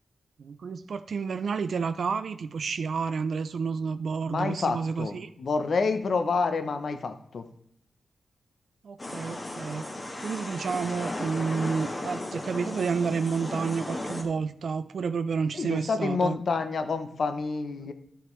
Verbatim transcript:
Con gli sport invernali te la cavi, tipo sciare, andare su uno snowboard, Mai queste cose fatto. così? Vorrei provare, ma mai fatto. Ok, ok. Quindi diciamo, mm, eh, ti è capitato di andare in montagna qualche volta, oppure proprio non ci Sì, sei sono mai stato in stato? montagna con famiglie.